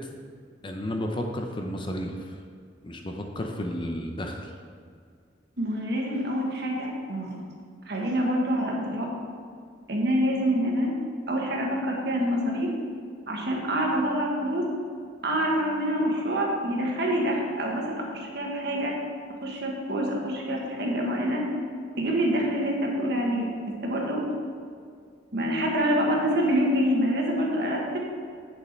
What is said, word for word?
ان انا بفكر في المصاريف، مش بفكر في الدخل. ما انا لازم اول حاجه، ما هو خلينا برضو على اطلاق ان انا لازم ان انا اول حاجه افكر فيها المصاريف عشان اعرف اطلع فلوس، اعرف اعمل منها مشروع يدخل لي دخل، او مثلا اخش فيها في حاجه، اخش فيها في كورس، اخش فيها في حاجه معينه تجيب لي الدخل اللي انت بتقول عليه. بس برضو ما انا حتى لما بقبض مثلا مليون جنيه، ما انا لازم برضو ارتب